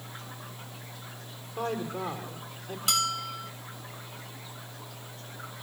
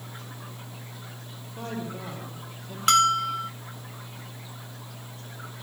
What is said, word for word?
Five o'clock.